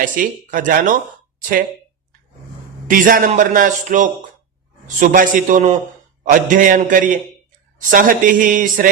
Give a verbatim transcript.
અવિનાશી ખજાનો છે. ત્રીજા નંબરના શ્લોક સુભાષિતોનું અધ્યયન કરીએ. સહતિઃ શ્રેય